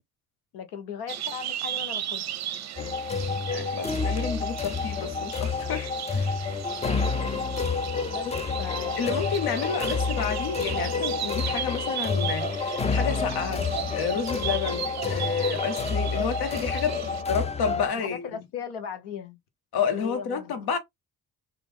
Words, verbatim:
لكن بيغيّر شكلي أعمل حاجة وأنا باكلها. يعني اعملي مجهود ترطيب بس مش أكتر. بس اللي ممكن نعمله بقى بس بعديه يعني عارفة نجيب حاجة مثلًا حاجة ساقعة، آآ رز بلبن، آآ آيس كريم، اللي هو تاخدي حاجة ترطّب بقى الحاجات يعني الأساسية اللي بعديها، آه، اللي هو هي ترطّب مثلًا بقى